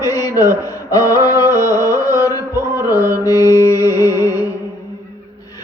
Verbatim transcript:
না আর পরাণে।